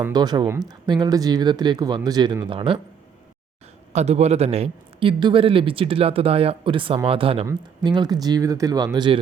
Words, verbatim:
സന്തോഷവും നിങ്ങളുടെ ജീവിതത്തിലേക്ക് വന്നു ചേരുന്നതാണ്. അതുപോലെ തന്നെ ഇതുവരെ ലഭിച്ചിട്ടില്ലാത്തതായ ഒരു സമാധാനം നിങ്ങൾക്ക് ജീവിതത്തിൽ വന്നു ചേരുന്നു.